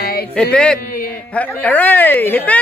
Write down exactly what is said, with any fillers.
Hip hip! Hooray! Hip hip!